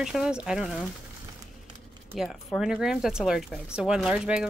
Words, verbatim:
marshmallows? I don't know. Yeah, four hundred grams? That's a large bag. So one large bag of